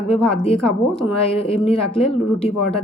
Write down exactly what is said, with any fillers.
ভাত দিয়ে খাবো, তোমরা এমনি রাখলে রুটি পরোটা